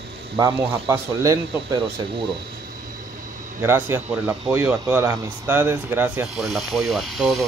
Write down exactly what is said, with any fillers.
Vamos a paso lento pero seguro. Gracias por el apoyo a todas las amistades, gracias por el apoyo a todos.